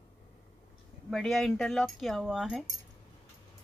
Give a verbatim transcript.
बढ़िया इंटरलॉक किया हुआ है।